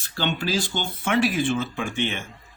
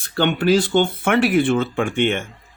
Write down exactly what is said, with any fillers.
Companies को fund की ज़रूरत पड़ती है।